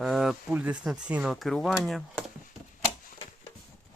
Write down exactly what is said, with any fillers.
Пульт дистанційного керування.